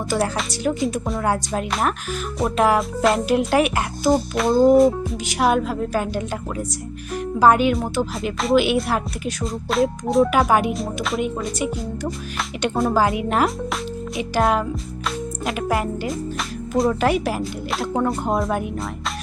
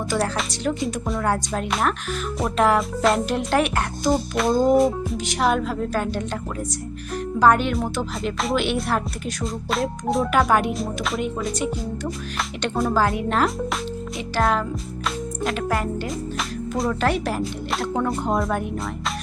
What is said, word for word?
মতো দেখাচ্ছিল, কিন্তু কোনো রাজবাড়ি না। ওটা প্যান্ডেলটাই এত বড়, বিশালভাবে প্যান্ডেলটা করেছে, বাড়ির মতো ভাবে পুরো এই ধার থেকে শুরু করে পুরোটা বাড়ির মতো করেই করেছে, কিন্তু এটা কোনো বাড়ি না, এটা একটা প্যান্ডেল, পুরোটাই প্যান্ডেল, এটা কোনো ঘর বাড়ি নয়।